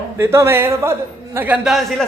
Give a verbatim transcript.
Dito may ano pa, nagandahan sila